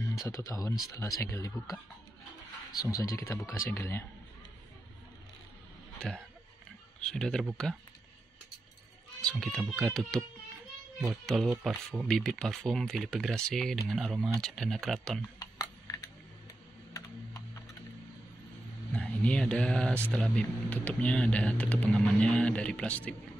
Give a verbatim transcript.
satu tahun setelah segel dibuka. Langsung saja kita buka segelnya. Nah, sudah terbuka. Langsung kita buka tutup botol parfum, bibit parfum Philippe Grasset dengan aroma Cendana Kraton. Nah, ini ada setelah tutupnya ada tutup pengamannya dari plastik.